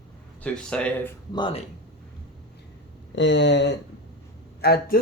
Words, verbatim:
to save money. And at this